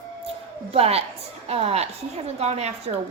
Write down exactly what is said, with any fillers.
But uh, he hasn't gone after